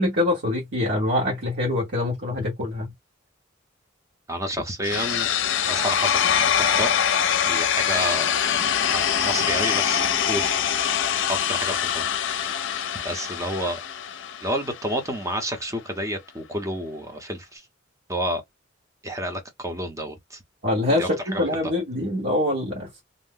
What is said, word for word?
لي كده يا صديقي أنواع أكل حلوة كده ممكن الواحد ياكلها. انا شخصيا صراحة الطباخ هي حاجة مصري قوي، بس فول اكتر حاجة بحبها. بس اللي هو اللي هو اللي بالطماطم ومعاه شكشوكة ديت وكله فلفل، اللي هو يحرق لك القولون دوت. اللي هي دي اكتر حاجة الشكشوكة اللي هي بحبها. بيض دي اللي هو ال-